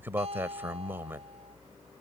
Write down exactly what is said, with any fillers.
Think about that for a moment.